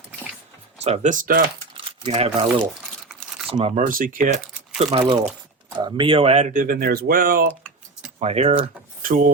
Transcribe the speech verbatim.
So this stuff, I'm gonna have my little some of my Mercy kit. Put my little uh, Mio additive in there as well. My air tool.